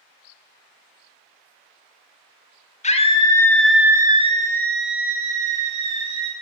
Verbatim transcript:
(no speech)